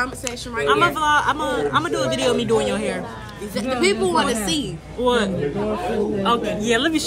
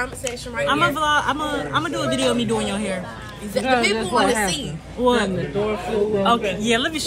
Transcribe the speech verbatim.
Section right I'm a vlog. I'm a. I'm gonna do a video of me doing your hair. The people want to see. What? Okay. Yeah. Let me.